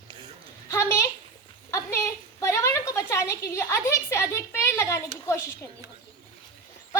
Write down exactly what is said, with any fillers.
हमें अपने पर्यावरण को बचाने के लिए अधिक से अधिक पेड़ लगाने की कोशिश करनी होगी।